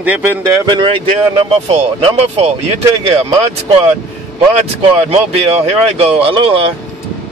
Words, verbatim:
Dipping Devin right there, number four. Number four, you take care. Mod Squad, Mod Squad, Mobile. Here I go. Aloha.